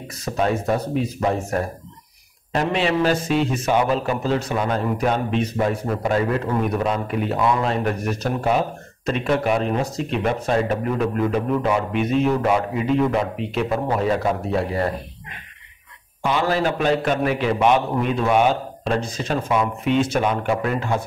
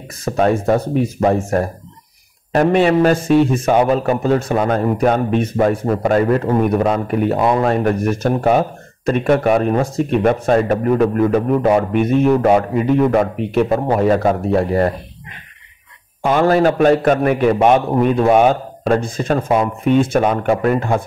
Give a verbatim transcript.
सताईस दस बीस बाईस है। M A M S C हिसाब अल कंपोजिट सालाना इम्तिहान बीस बाईस में प्राइवेट उम्मीदवार के लिए ऑनलाइन रजिस्ट्रेशन का तरीकाकार यूनिवर्सिटी की website W W W dot B जी U dot E D U dot P के पर मुहैया कर दिया गया है। ऑनलाइन अप्लाई करने के बाद उम्मीदवार रजिस्ट्रेशन फॉर्म, फीस, चालान का प्रिंट हासिल